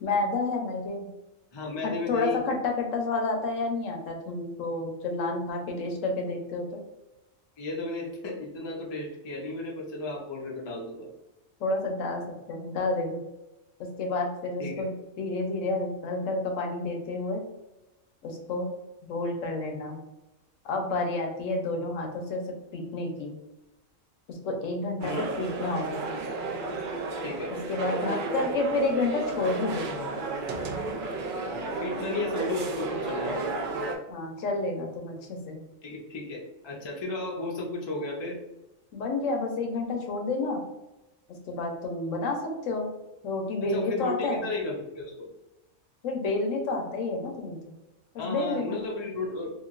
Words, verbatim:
मैदा है ना ये। हाँ मैदे खट, में थोड़ा सा दही। खट्टा खट्टा स्वाद आता है या नहीं आता तुमको? जब नान खा के टेस्ट करके देखते हो तो ये तो मैंने इतना, इतना तो टेस्ट किया नहीं मैंने, पर चलो आप बोल रहे हो तो डाल दूंगा। थोड़ा सा डाल सकते हैं, डाल देंगे। उसके बाद फिर ठीक उसको है। धीरे धीरे हल्का हल्का पानी देते हुए उसको रोल कर लेना। अब बारी आती है दोनों हाथों से उसे पीटने की। उसको एक घंटा तक पीटना होगा। ठीक है। उसके बाद ढक करके फिर एक घंटा छोड़ दीजिए। पीटना नहीं है, समझो बस वो तो चल जाएगा। हाँ चल लेगा तुम अच्छे से। ठीक है ठीक है। अच्छा फिर आ, वो सब कुछ हो गया फिर? बन गया, बस एक घंटा छोड़ देना। उसके बाद तुम बना सकते हो। रोटी अच्छा बेलनी फिर तो आता रोटी की है। तरह ही कर दूंगे उसको? फिर बेलनी तो आता ही है ना तुम्हें तो, बस हाँ बेल हाँ, लेना। मतलब फिर रो-